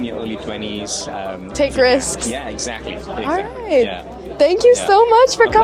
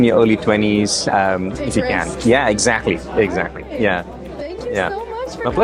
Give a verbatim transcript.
In your early twenties, um, take risks. Yeah, exactly, exactly. Right. Yeah. Thank you yeah. so much for coming.